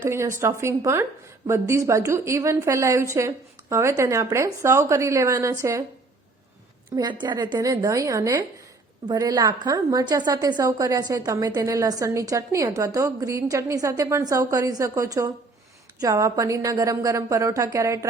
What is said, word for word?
તો અહીંયા સ્ટફિંગ પણ બધી જ બાજુ ઇવન ફેલાયું છે. હવે તેને આપણે સર્વ કરી લેવાના છે. મેં અત્યારે તેને દહીં અને ભરેલા આખા મરચાં સાથે સર્વ કર્યા છે. તમે તેને લસણની ચટણી અથવા તો ગ્રીન ચટણી સાથે પણ સર્વ કરી શકો છો. જો આવા પનીરના ગરમ ગરમ પરોઠા ક્યારેય